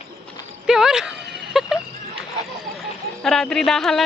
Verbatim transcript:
तेवर रात्री दहाला